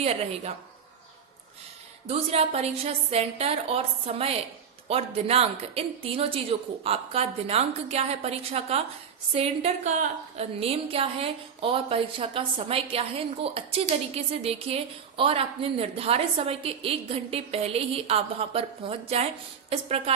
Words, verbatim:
Clear रहेगा। दूसरा, परीक्षा सेंटर और समय और दिनांक, इन तीनों चीजों को, आपका दिनांक क्या है परीक्षा का, सेंटर का नेम क्या है और परीक्षा का समय क्या है, इनको अच्छे तरीके से देखिए और अपने निर्धारित समय के एक घंटे पहले ही आप वहां पर पहुंच जाएं। इस प्रकार